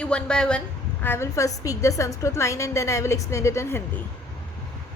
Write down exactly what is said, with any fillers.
One by one, I will first speak the Sanskrit line and then I will explain it in Hindi.